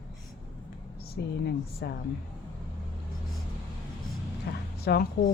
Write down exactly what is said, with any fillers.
สี่หนึ่งสามค่ะสองคู่